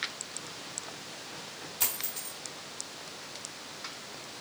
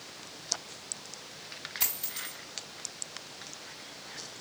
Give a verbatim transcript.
(no speech)